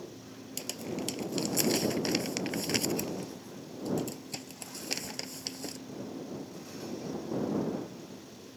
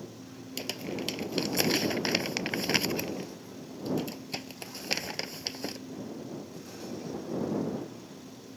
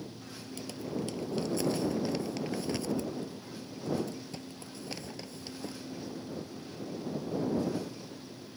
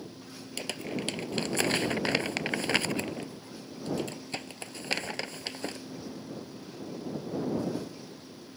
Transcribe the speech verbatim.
(no speech)